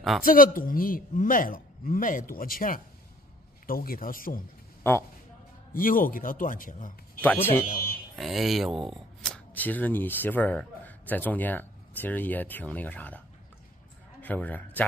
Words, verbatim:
啊，这个东西卖了，卖多钱都给他送哦，以后给他断亲了，断亲。哎呦，其实你媳妇儿在中间，其实也挺那个啥的，是不是？家